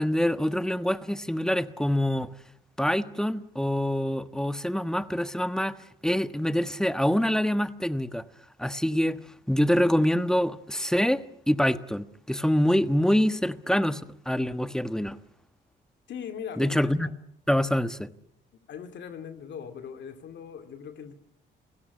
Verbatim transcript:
aprender otros lenguajes similares como Python o, o C++, pero C++ es meterse aún al área más técnica. Así que yo te recomiendo C y Python, que son muy, muy cercanos al lenguaje Arduino. Sí, mira, De hecho, Arduino está basado en C. a mí me gustaría aprender de todo, pero en el fondo yo creo que el